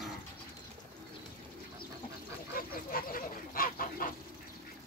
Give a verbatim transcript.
(no speech)